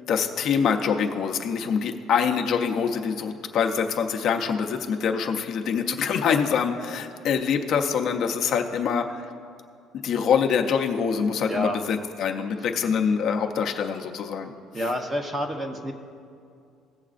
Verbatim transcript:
das Thema Jogginghose. Es ging nicht um die eine Jogginghose, die du quasi seit zwanzig Jahren schon besitzt, mit der du schon viele Dinge zu gemeinsam erlebt hast, sondern das ist halt immer die Rolle der Jogginghose muss halt immer Ja. besetzt sein und mit wechselnden äh, Hauptdarstellern sozusagen. Ja, es wäre schade, wenn es nicht